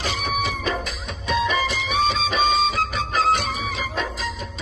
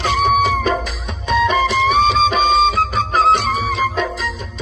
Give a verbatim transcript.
(no speech)